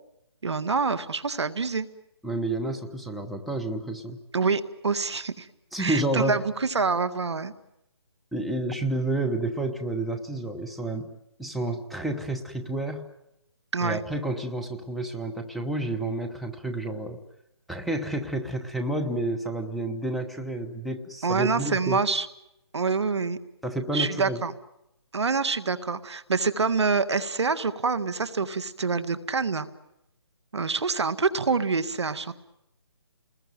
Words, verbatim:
Il y en a, heu, franchement, c'est abusé. Ouais, mais il y en a surtout ça leur va pas, j'ai l'impression. Oui, aussi. C'est genre Tu en as vraiment beaucoup, ça leur va pas, ouais. et et je suis désolé, mais des fois, tu vois des artistes, genre, ils sont un ils sont très, très streetwear et Ouais. après quand ils vont se retrouver sur un tapis rouge, ils vont mettre un truc genre, heu, très, très, très, très, très mode, mais ça va devenir dénaturé, dé ça va Ouais, être non, c'est dénoté. moche. Oui, oui, oui. Ça fait pas Je suis naturel. d'accord. Ouais, non, je suis d'accord. Mais c'est comme, heu, S C H, je crois, mais ça, c'était au festival de Cannes. Heu, je trouve que c'est un peu trop lui, S C H, hein.